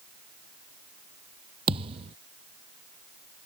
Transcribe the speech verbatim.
(no speech)